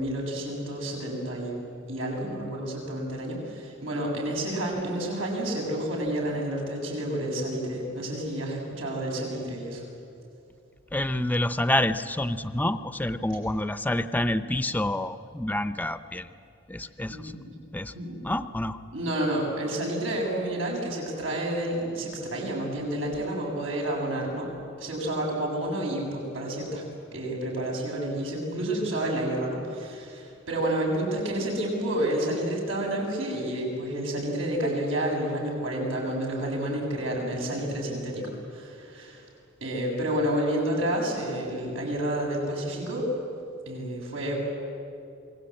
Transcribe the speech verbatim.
mil ochocientos setenta y algo, no recuerdo exactamente el año. Bueno, en, ese año, en esos años se produjo una guerra en el norte de Chile por el salitre. No sé si has escuchado del salitre y eso. El de los salares son esos, ¿no? O sea, como cuando la sal está en el piso, blanca, bien. Eso, eso, eso, ¿no? ¿O no? No, no, no. El salitre es un mineral que se extrae del, se extraía más bien de la tierra para poder abonarlo. Se usaba como abono y para ciertas eh, preparaciones y se, incluso se usaba en la guerra, ¿no? Pero bueno, el punto es que en ese tiempo el salitre estaba en auge y pues, el salitre decayó ya en los años cuarenta cuando los alemanes crearon el salitre sintético. Eh, pero bueno, volviendo atrás, eh, la guerra del Pacífico eh, fue